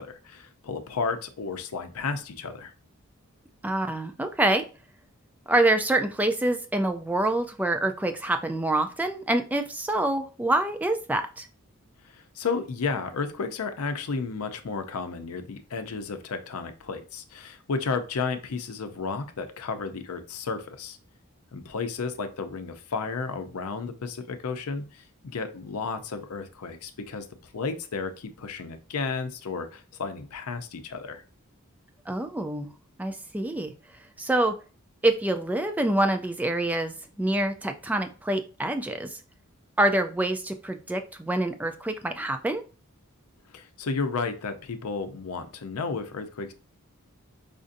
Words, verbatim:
other, pull apart, or slide past each other. Ah, okay. Are there certain places in the world where earthquakes happen more often? And if so, why is that? So, yeah, earthquakes are actually much more common near the edges of tectonic plates, which are giant pieces of rock that cover the Earth's surface. And places like the Ring of Fire around the Pacific Ocean get lots of earthquakes because the plates there keep pushing against or sliding past each other. Oh, I see. So, if you live in one of these areas near tectonic plate edges, are there ways to predict when an earthquake might happen? So, you're right that people want to know if earthquakes